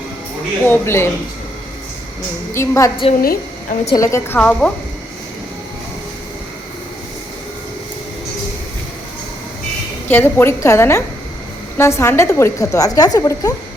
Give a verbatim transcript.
Problem. ডিম ভাজছে উনি, আমি ছেলেকে খাওয়াবো। কি আছে পরীক্ষা? তাই না? না সানডে তো পরীক্ষা, তো আজকে আছে পরীক্ষা।